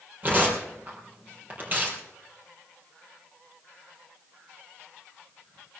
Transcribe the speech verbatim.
(no speech)